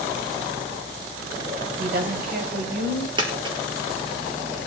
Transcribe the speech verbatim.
He doesn't care for you.